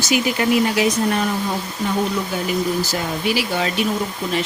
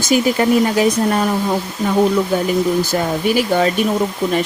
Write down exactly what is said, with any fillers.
Sili kanina guys na nahulog galing dun sa vinegar, dinurog ko na